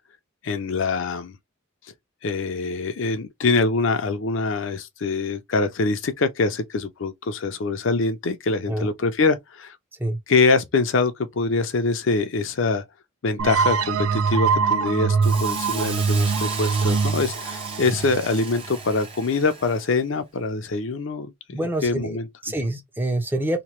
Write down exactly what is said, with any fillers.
en la, eh, en ¿tiene alguna alguna, este, característica que hace que su producto sea sobresaliente y que la gente Ah, lo prefiera? sí. ¿Qué has pensado que podría ser ese esa ventaja competitiva que tendrías tú por encima de las demás propuestas, no? ¿Es es alimento para comida, para cena, para desayuno? ¿En Bueno, qué sería momento del sí, día? eh, sería